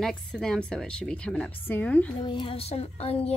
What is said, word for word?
next to them, so it should be coming up soon. And then we have some onion.